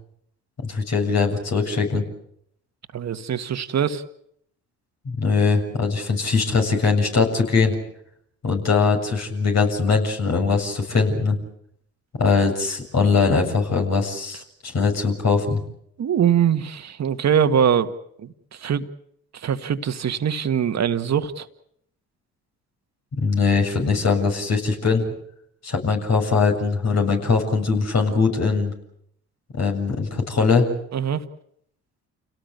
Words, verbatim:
Dann tue ich die halt wieder einfach zurückschicken. Aber jetzt nicht so Stress. Nö, also ich find's viel stressiger, in die Stadt zu gehen und da zwischen den ganzen Menschen irgendwas zu finden, als online einfach irgendwas schnell zu kaufen. Mm, Okay, aber führt, verführt es sich nicht in eine Sucht? Nee, ich würde nicht sagen, dass ich süchtig bin. Ich habe mein Kaufverhalten oder mein Kaufkonsum schon gut in, ähm, in Kontrolle. Mhm.